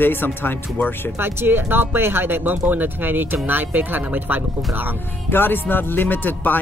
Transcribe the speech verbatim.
Today some time to worship. God is not limited by